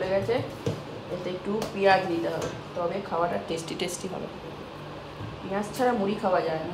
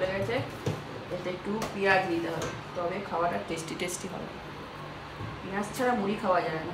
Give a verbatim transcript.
হয়ে গেছে, এতে একটু পেঁয়াজ দিতে হবে, তবে খাওয়াটা টেস্টি টেস্টি হবে। পেঁয়াজ ছাড়া মুড়ি খাওয়া যায় না।